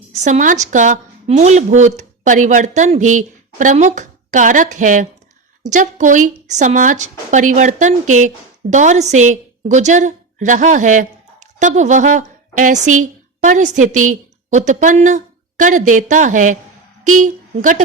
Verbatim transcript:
समाज का मूलभूत परिवर्तन भी प्रमुख कारक है। जब कोई समाज परिवर्तन के दौर से गुजर रहा है तब वह ऐसी परिस्थिति उत्पन्न कर देता है कि गठ